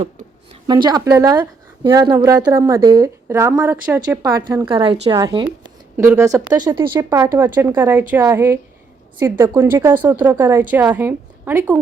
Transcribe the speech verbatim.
शकतो. म्हणजे आपल्याला या नवरात्रामध्ये रामरक्षाचे पाठन करायचे आहे, दुर्गा सप्तशतीचे पाठ वाचन करायचे आहे, सिद्धकुंजिका स्तोत्र करायचे आहे आणि कुंकू